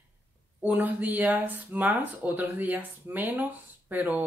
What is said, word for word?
Unos días más, otros días menos, pero